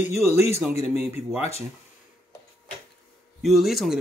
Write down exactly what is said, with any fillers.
You at least gonna get a million people watching. You at least gonna get a